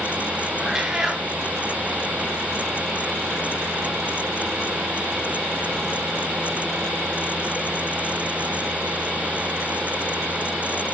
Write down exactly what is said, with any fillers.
(no speech)